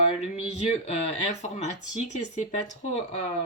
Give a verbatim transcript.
Le milieu euh, informatique, c'est pas trop euh,